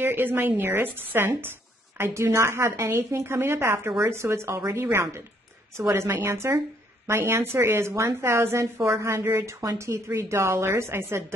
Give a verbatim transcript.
Here is my nearest cent. I do not have anything coming up afterwards, so it's already rounded. So what is my answer? My answer is one thousand four hundred twenty-three dollars. I said